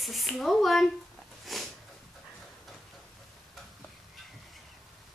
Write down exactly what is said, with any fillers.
It's a slow one.